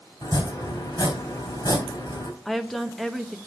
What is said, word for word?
I have done everything.